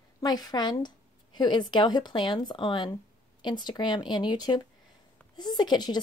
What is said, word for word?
My friend, who is Gal Who Plans on Instagram and YouTube, this is a kit she just